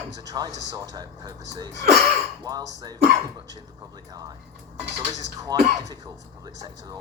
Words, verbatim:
to try to sort out purposes whilst they're very much in the public eye. So this is quite difficult for public sector